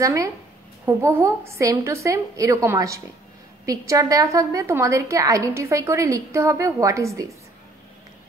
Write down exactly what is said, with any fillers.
এক্সামে হুবহু same to same এরকম আসবে। পিকচার দেওয়া থাকবে, তোমাদেরকে আইডেন্টিফাই করে লিখতে হবে হোয়াট ইজ দিস।